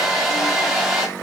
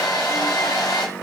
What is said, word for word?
(no speech)